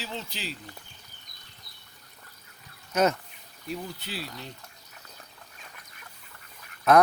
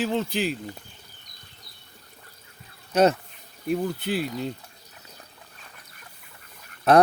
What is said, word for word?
I pulcini. Eh, i pulcini.